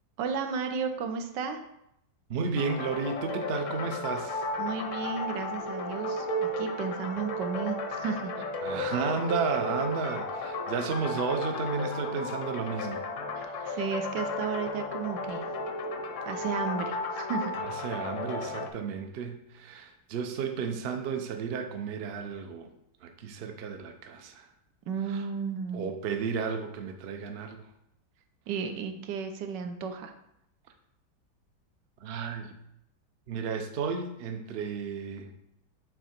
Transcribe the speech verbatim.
Hola Mario, ¿cómo está? Muy bien, Gloria. ¿Y tú qué tal? ¿Cómo estás? Muy bien, gracias a Dios. Aquí pensando en comida. Anda, anda. Ya somos dos. Yo también estoy pensando lo mismo. Sí, es que hasta ahora ya como que hace hambre. Hace hambre, exactamente. Yo estoy pensando en salir a comer algo aquí cerca de la casa. Mm, O pedir algo que me traigan algo. ¿Y, y qué se le antoja? Ay, mira, estoy entre